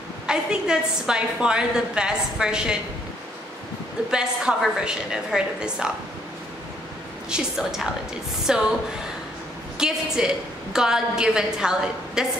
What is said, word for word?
I think that's by far the best version, the best cover version I've heard of this song. She's so talented, so gifted, God-given talent. That's